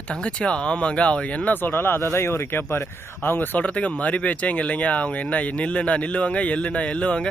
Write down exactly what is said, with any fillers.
தங்கச்சியா? ஆமாங்க, அவர் என்ன சொல்கிறாலும் அதை தான் இவர் கேட்பார். அவங்க சொல்கிறதுக்கு மறு பேச்சே இங்கே இல்லைங்க. அவங்க என்ன நில்லுனா நில்லுவாங்க, எள்ளுனா எள்ளுவாங்க.